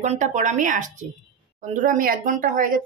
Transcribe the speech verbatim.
ঘন্টা পর আমি আসছি বন্ধুরা, আমি এক ঘন্টা হয়ে গেছে